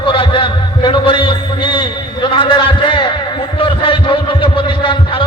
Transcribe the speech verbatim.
କରାଯାଏ। ତେଣୁକରି ଇ ଜନାଦେର আছে উত্তর সাই যৌতুক প্রতিষ্ঠান